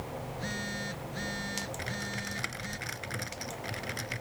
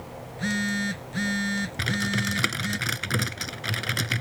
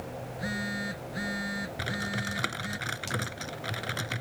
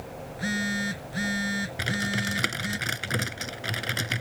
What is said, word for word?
(no speech)